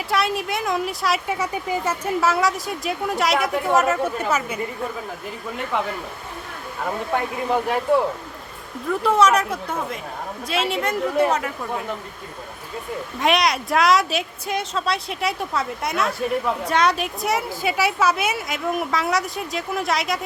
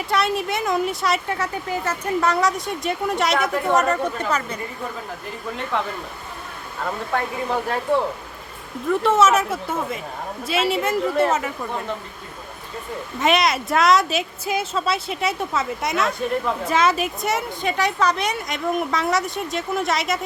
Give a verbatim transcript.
এটাই নেবেন অনলি ষাট টাকাতে পেয়ে যাচ্ছেন। বাংলাদেশের যে কোনো জায়গা থেকে অর্ডার করতে পারবেন। দেরি করবেন না, দেরি করলেই পাবেন না। আর আমাদের পাইকারি মাল যায় তো দ্রুত অর্ডার করতে হবে, যেই নেবেন দ্রুত অর্ডার করবেন। ভাইয়া যা দেখছে সবাই সেটাই তো পাবে, তাই না? যা দেখছেন সেটাই পাবেন এবং বাংলাদেশের যে কোনো জায়গা